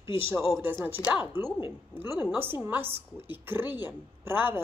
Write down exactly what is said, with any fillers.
Piše ovdje, znači da, glumim, glumim, nosim masku i krijem prave